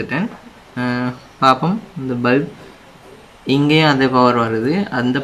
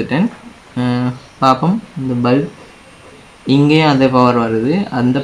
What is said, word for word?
பார்ப்போம் இந்த பல்ப் இங்கேயும் அதே பவர் வருது அந்த